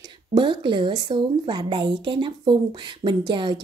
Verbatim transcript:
Bớt lửa xuống và đậy cái nắp vung. Mình chờ cho